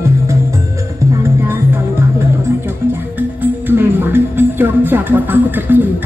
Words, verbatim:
Nanda selalu ada di kota Jogja. Memang Jogja kotaku tercinta.